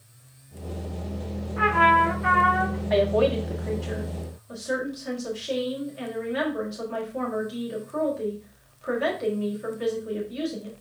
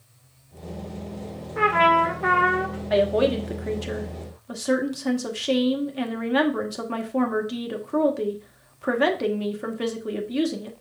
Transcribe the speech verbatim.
I avoided the creature. A certain sense of shame and the remembrance of my former deed of cruelty preventing me from physically abusing it.